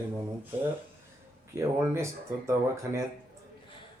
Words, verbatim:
म्हणून तर केवळ नुसतं दवाखान्यात